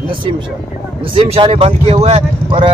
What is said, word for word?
नसीम शाह नसीम शाह ने बंद किया हुआ है और